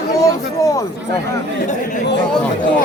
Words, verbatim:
Fall, fall.